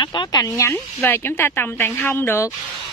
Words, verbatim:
Nó có cành nhánh và chúng ta trồng toàn thông được.